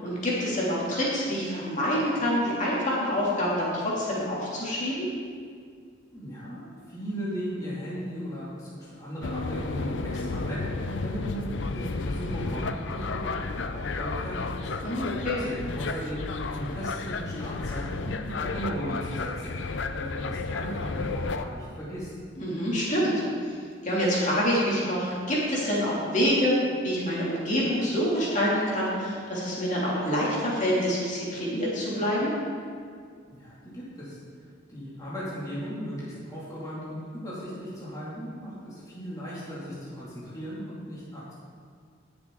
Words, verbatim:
Und gibt es denn noch Tricks, wie ich vermeiden kann, die einfachen Aufgaben dann trotzdem aufzuschieben? Viele legen ihr Handy oder zum Beispiel andere Ablenkungen extra weg, damit man erst gar nicht zur Versuchung kommt. Dabei helfen oft feste Okay. Tageszeiten, feste Startzeiten und Erinnerungen zusätzlich, damit man die Aufgaben nicht vergisst. Mhm, stimmt. Ja, und jetzt frage ich mich noch, gibt es denn auch Wege, wie ich meine Umgebung so gestalten kann, dass es mir dann auch leichter fällt, diszipliniert zu bleiben? Ja, die gibt es. Die Arbeitsumgebung möglichst aufgeräumt und übersichtlich zu halten, macht es viel leichter, sich zu konzentrieren und nicht abzulenken.